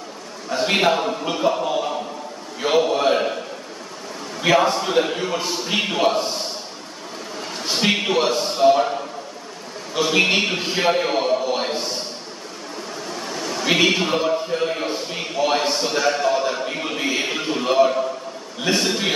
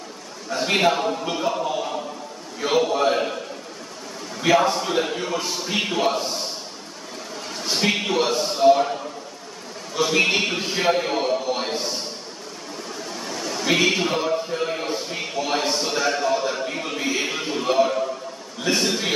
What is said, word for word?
As we now look upon your word, we ask you that you would speak to us. Speak to us, Lord, because we need to hear your voice. We need to, Lord, hear your sweet voice so that, Lord, that we will be able to, Lord, listen to your